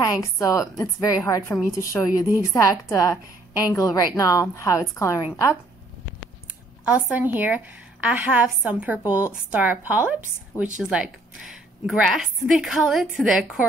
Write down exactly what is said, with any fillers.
Thanks, so it's very hard for me to show you the exact uh, angle right now, how it's coloring up. Also in here, I have some purple star polyps, which is like grass, they call it, the